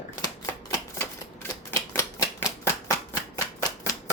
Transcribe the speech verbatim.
(no speech)